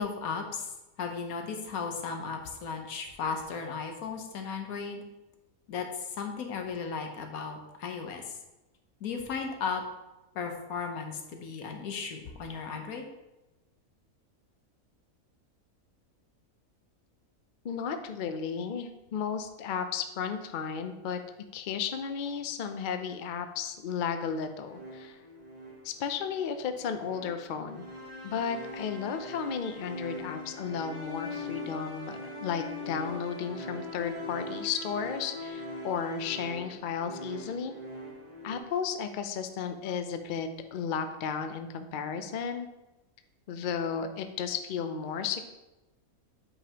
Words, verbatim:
of apps. Have you noticed how some apps launch faster on iPhones than Android? That's something I really like about iOS. Do you find app performance to be an issue on your Android? Not really. Most apps run fine, but occasionally some heavy apps lag a little, especially if it's an older phone. But I love how many Android apps allow more freedom, like downloading from third party stores or sharing files easily. Apple's ecosystem is a bit locked down in comparison, though it does feel more secure